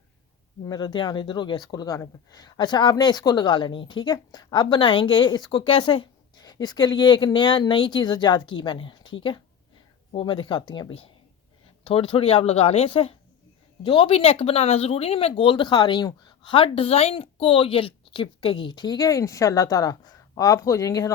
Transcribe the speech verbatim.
मेरा ध्यान इधर हो गया इसको लगाने पे। अच्छा, आपने इसको लगा लेनी, ठीक है। अब बनाएंगे इसको कैसे, इसके लिए एक नया नई चीज़ ईजाद की मैंने, ठीक है, वो मैं दिखाती हूँ अभी। थोड़ी थोड़ी आप लगा लें इसे, जो भी नेक बनाना ज़रूरी नहीं मैं गोल दिखा रही हूँ, हर डिज़ाइन को ये चिपकेगी, ठीक है। इंशाल्लाह ताला आप हो जाएंगे